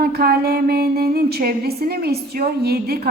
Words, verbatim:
K L M N'nin çevresini mi istiyor? yedi